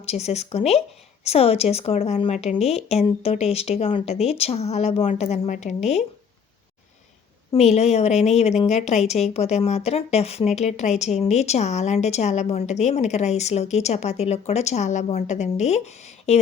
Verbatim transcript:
చేసేసుకొని సర్వ్ చేసుకోవడం అనమాట అండి. ఎంతో టేస్టీగా ఉంటుంది, చాలా బాగుంటుంది అనమాట అండి. మీలో ఎవరైనా ఈ విధంగా ట్రై చేయకపోతే మాత్రం డెఫినెట్లీ ట్రై చేయండి. చాలా అంటే చాలా బాగుంటుంది. మనకి రైస్లోకి చపాతీలోకి కూడా చాలా బాగుంటుందండి.